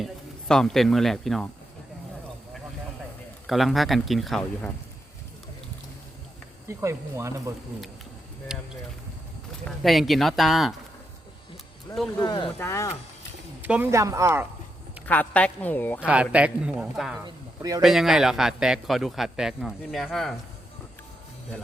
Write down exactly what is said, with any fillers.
ซ้อมเต้นมือแรกพี่น้องกำลังพากันกินข้าวอยู่ครับที่ข่อยหัวนะบทูได้ยังกินเนาะตาต้มดูหมูจ้าต้มยำอ่ะขาแตกหมูขาแตกหมูจ้าเป็นยังไงเหรอขาแตกขอดูขาแตกหน่อยนี่แม่ห้า